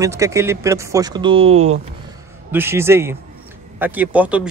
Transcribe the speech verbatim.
bonito que é aquele preto fosco do, do X aí. Aqui, porta-objetos.